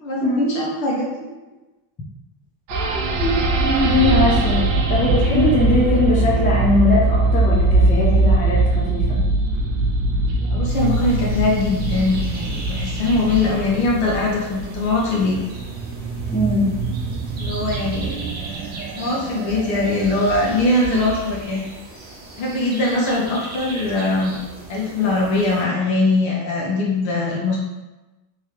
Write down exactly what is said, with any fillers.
Was مش عارفة حاجة. أنا هاشم. طب وبتحبي تنزلي فين بشكل عام، مولات أكتر ولا كافيهات كده حاجات خفيفة؟ بصي انا بكره الكافيهات جدا، يعني بحسها مملة أوي. يعني ايه افضل قاعدة في البيت؟ طب ما اقعد في البيت. مم. اللي هو يعني ما اقعد في البيت، يعني اللي هو ليه انزل اقعد في مكان؟ بحب جدا مثلا اكتر آه، الف في العربية مع اغاني، آه، اجيب آه،